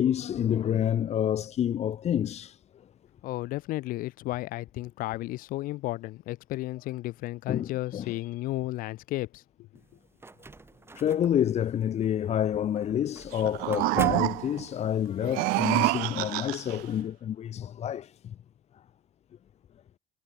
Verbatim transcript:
is in the grand uh, scheme of things. Oh, definitely. It's why I think travel is so important. Experiencing different cultures, seeing new landscapes. Travel is definitely high on my list of uh, priorities. I love immersing uh, myself in different ways of life.